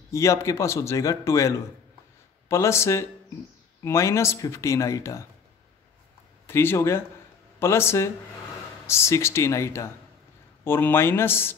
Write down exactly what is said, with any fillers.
ये आपके पास हो जाएगा twelve plus minus fifteen आईटा, three से हो गया, प्लस सिक्सटीन आईटा और माइनस